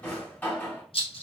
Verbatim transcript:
(no speech)